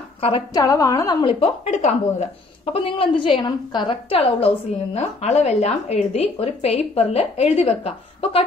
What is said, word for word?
Correct അളവാണ് നമ്മളിപ്പോൾ എടുക്കാൻ പോകുന്നത്. അപ്പൊ നിങ്ങൾ എന്ത് ചെയ്യണം? കറക്റ്റ് അളവ് ബ്ലൗസിൽ നിന്ന് അളവെല്ലാം എഴുതി ഒരു പേപ്പറിൽ എഴുതി വെക്കാം. അപ്പൊ